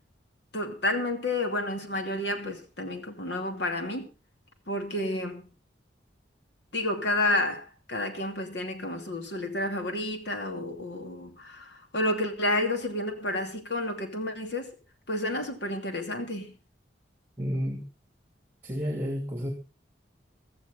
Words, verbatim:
Totalmente, bueno, en su mayoría, pues también como nuevo para mí, porque digo, cada, cada quien pues tiene como su, su lectura favorita o, o, o lo que le ha ido sirviendo, pero así con lo que tú me dices, pues suena súper interesante. Mm, sí, hay, hay cosas